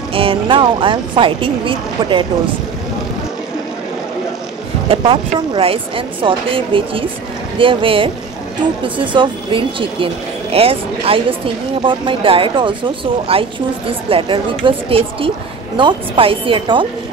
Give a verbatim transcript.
and now I am fighting with potatoes. Apart from rice and sauté veggies, there were two pieces of grilled chicken. As I was thinking about my diet also, so I chose this platter, which was tasty, not spicy at all,